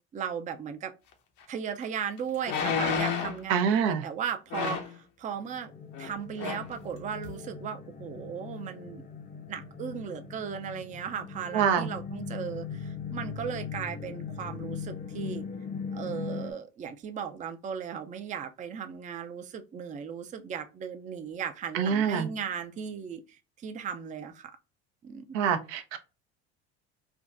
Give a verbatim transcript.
เราแบบเหมือนกับทะเยอทะยานด้วยอยากทำงาอนด้วย แต่า ว่าพอ พอเมื่อทำไปแล้วปรากฏว่ารู้สึกว่า โอ้โฮ มันหนักอึ้งเหลือเกิน อะไรเงี้ยค่ะ ภาคระที่่ะ เราต้องเจอ มันก็เลยกลายเป็นความรู้สึกที่ เอ่อ อย่างที่บอกตอนต้นเลยค่ะ ไม่อยากไปทำงาน รู้สึกเหนื่อย รู้สึกอยากเดินหนี อยากหันอหลังให้า งานที่ ที่ทำเลยอะค่ะ อืม ค่ะ